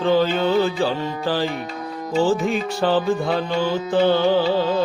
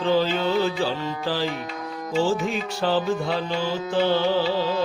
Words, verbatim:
প্রয়োজনটাই অধিক সাবধানতা।